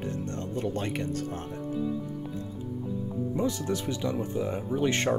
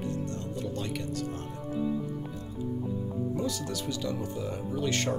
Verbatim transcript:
and uh, little lichens on it. Most of this was done with a really sharp